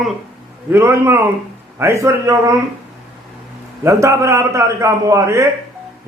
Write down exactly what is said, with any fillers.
ఈరోజు మనం ఐశ్వర్య యోగం లలితా పరావతారిక అమ్మవారి